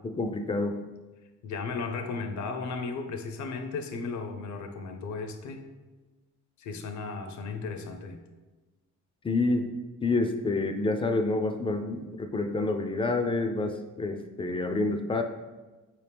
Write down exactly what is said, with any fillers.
Muy complicado. Ya me lo han recomendado, un amigo precisamente, sí me lo, me lo recomendó este. Sí, suena, suena interesante. Sí, sí, este, ya sabes, ¿no? Vas, vas recolectando habilidades, vas, este, abriendo espacio.